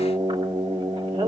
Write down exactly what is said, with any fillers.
Hello.